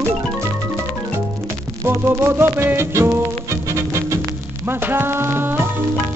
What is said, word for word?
Voto, voto, pecho, masa.